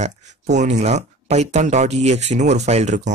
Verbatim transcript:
இப்போ நீங்களா Python dot exe ன்னு ஒரு ஃபைல் இருக்கும்.